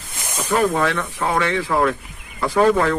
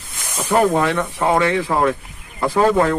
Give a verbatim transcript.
အဆောက်ဝိုင်းနော်ဆောင်းနေဆောင်းနေအဆောက်ဝိုင်း